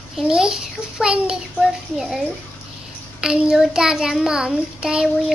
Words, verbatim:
And if your friend is with you, and your dad and mum, they will